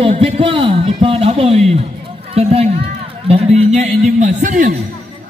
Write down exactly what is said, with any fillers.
Việt qua một pha đá bồi cẩn thận, bóng đi nhẹ nhưng mà rất hiểm.